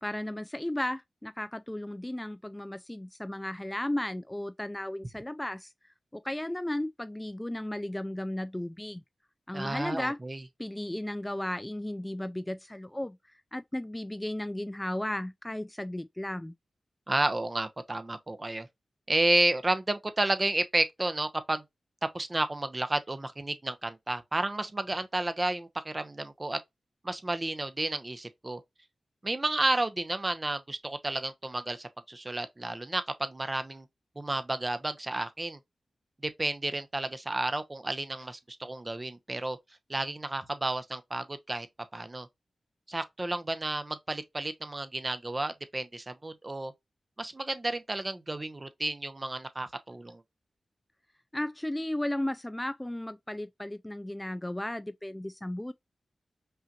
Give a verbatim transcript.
Para naman sa iba, nakakatulong din ang pagmamasid sa mga halaman o tanawin sa labas o kaya naman pagligo ng maligamgam na tubig. Ang Ah, mahalaga, okey. piliin ang gawaing hindi mabigat sa loob at nagbibigay ng ginhawa kahit saglit lang. Ah, oo nga po, tama po kayo. Eh, ramdam ko talaga yung epekto 'no, kapag tapos na akong maglakad o makinig ng kanta. Parang mas magaan talaga yung pakiramdam ko at mas malinaw din ang isip ko. May mga araw din naman na gusto ko talagang tumagal sa pagsusulat lalo na kapag maraming bumabagabag sa akin. Depende rin talaga sa araw kung alin ang mas gusto kong gawin, pero laging nakakabawas ng pagod kahit papaano. Sakto lang ba na magpalit-palit ng mga ginagawa depende sa mood o mas maganda rin talagang gawing routine yung mga nakakatulong? Actually, walang masama kung magpalit-palit ng ginagawa depende sa mood.